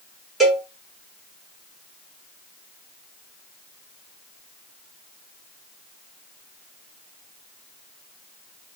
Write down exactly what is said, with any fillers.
(no speech)